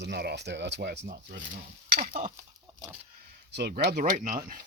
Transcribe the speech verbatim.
the nut off there. That's why it's not threading on. So grab the right nut,